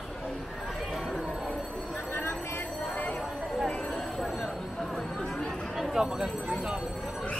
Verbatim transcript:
Ikaw, maganda.